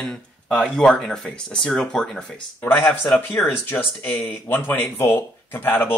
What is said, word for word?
uh, U A R T interface, a serial port interface. What I have set up here is just a one point eight volt compatible